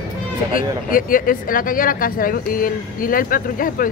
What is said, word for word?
La calle de la Cárcel. Y, y, es la calle de la Cárcel y el, y el patrullaje